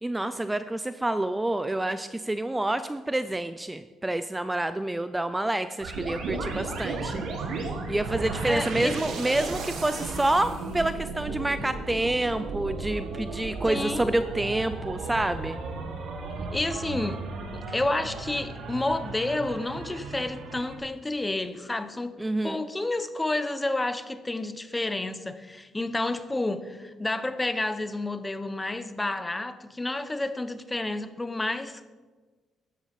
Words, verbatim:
E nossa, agora que você falou, eu acho que seria um ótimo presente pra esse namorado meu dar uma Alexa, acho que ele ia curtir bastante. Ia fazer diferença, É, mesmo, e mesmo que fosse só pela questão de marcar tempo, de pedir coisas sobre sim. o tempo, sabe? E assim, eu acho que modelo não difere tanto entre eles, sabe? São Uhum. pouquinhas coisas eu acho que tem de diferença. Então, tipo, dá pra pegar às vezes um modelo mais barato que não vai fazer tanta diferença pro mais